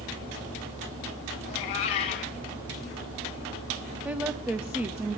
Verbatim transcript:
They left their seats and